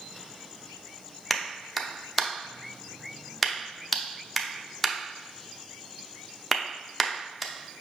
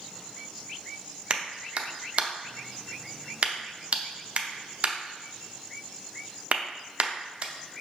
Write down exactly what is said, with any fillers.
(no speech)